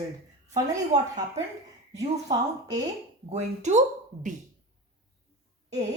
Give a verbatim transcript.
Finally, what happened? You found A going to B. A